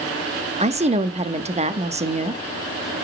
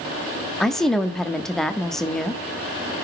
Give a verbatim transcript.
I see no impediment to that, monseigneur.